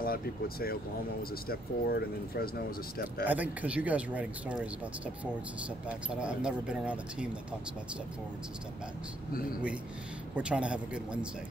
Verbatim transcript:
A lot of people would say Oklahoma was a step forward and then Fresno was a step back. I think because you guys are writing stories about step forwards and step backs. I don't, I've never been around a team that talks about step forwards and step backs. Mm-hmm. I mean, we, we're trying to have a good Wednesday.